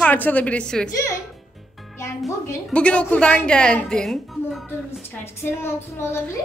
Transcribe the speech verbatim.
parçala birleştirerek. Dün, yani bugün. Bugün okuldan geldin. Montlarımızı çıkarttık. Senin montun olabilir mi?